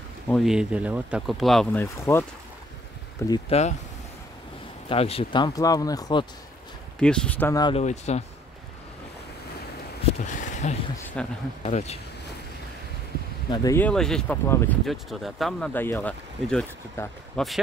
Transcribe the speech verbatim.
увидели. Вот такой плавный вход, плита. Также там плавный ход, пирс устанавливается. Короче, надоело здесь поплавать, идете туда. Там надоело, идете туда. Вообще